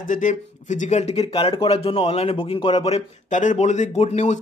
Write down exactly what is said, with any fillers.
যাতে physical ticket collect করার জন্য অনলাইনে বুকিং করার পরে তাদের বলে দিই গুড নিউজ,